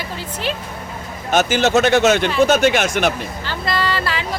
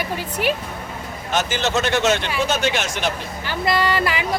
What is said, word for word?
করেছি তিন লক্ষ টাকা করার জন্য। কোথা থেকে আসছেন আপনি? আমরা নারায়ণগঞ্জ